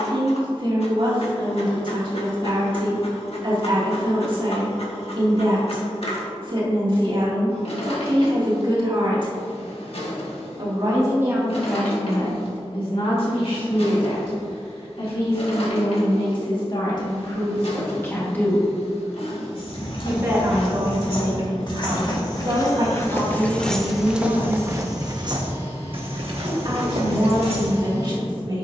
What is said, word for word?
seemed very well known to Dr. Lafferty, as Agatha would say. "In that," said Nancy Ellen, "Dickie has a good heart. A rising young professional is not to be sneered at, at least until he makes his start and proves what he can do. You bet I'm going to make him. Sell it like coffee and new ones. Some out and out inventions, maybe.